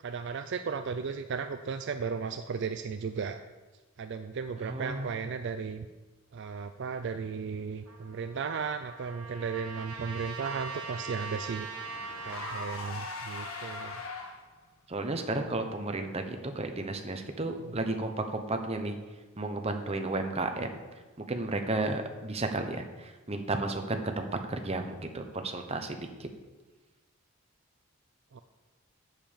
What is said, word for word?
kadang-kadang saya kurang tahu juga sih, karena kebetulan saya baru masuk kerja di sini juga. Ada mungkin beberapa oh. yang kliennya dari uh, apa dari pemerintahan atau mungkin dari non pemerintahan, tuh pasti ada sih kayak gitu. Soalnya sekarang kalau pemerintah gitu kayak dinas-dinas gitu lagi kompak-kompaknya nih mau ngebantuin U M K M. Mungkin mereka bisa kali ya minta masukan ke tempat kerjamu gitu, konsultasi dikit.